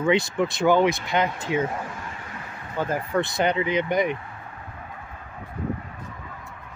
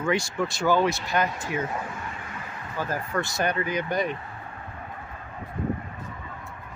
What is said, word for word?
Race books are always packed here on that first Saturday of May.